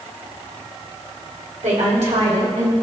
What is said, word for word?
They untied it and